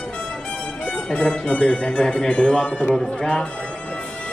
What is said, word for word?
トラック種目せんごひゃくメートル終わったところですが、